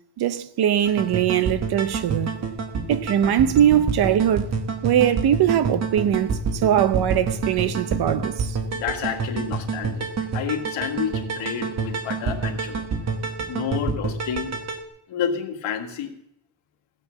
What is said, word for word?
just plain idli and little sugar. It reminds me of childhood where people have opinions, so I avoid explanations about this. That's actually nostalgic. I eat sandwich bread with butter and sugar. No toasting, nothing fancy.